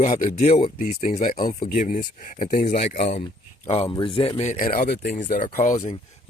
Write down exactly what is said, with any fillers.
You have to deal with these things like unforgiveness and things like um, um, resentment and other things that are causing